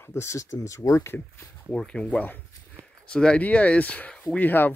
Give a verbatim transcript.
the system's working, working well. So the idea is we have